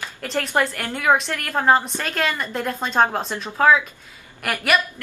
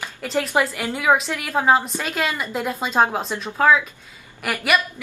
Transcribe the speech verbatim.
It takes place in New York City, if I'm not mistaken. They definitely talk about Central Park. And yep,